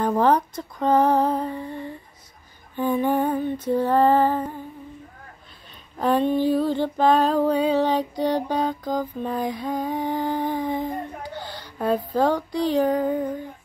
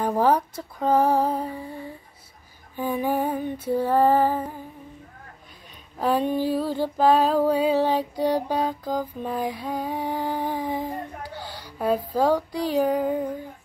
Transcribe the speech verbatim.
I walked across an empty land. I knew the byway like the back of my hand. I felt the earth